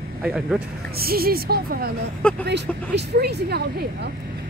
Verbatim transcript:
eight hundred. This is hot for her, look. But it's, it's freezing out here.